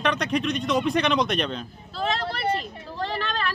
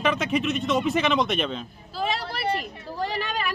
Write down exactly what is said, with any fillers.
Doctor তো খিচুড়ি দিচ্ছে, তো অফিসে কেন বলতে যাবে?